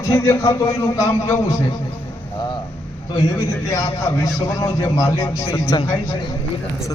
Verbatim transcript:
થી દેખાતો એનું કામ કેવું છે તો એવી રીતે આખા વિશ્વનો જે માલિક છે એ દેખાય છે।